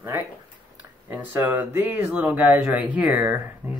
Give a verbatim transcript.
Alright, and so these little guys right here, these